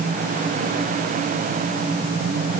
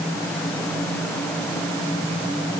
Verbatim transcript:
(no speech)